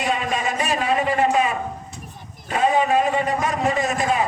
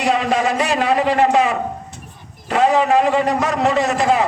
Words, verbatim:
ఉండాలండి. నాలుగో నెంబర్ నాలుగో నెంబర్ మూడో జతగా